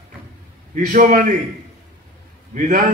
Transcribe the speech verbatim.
हिशोबाने विधान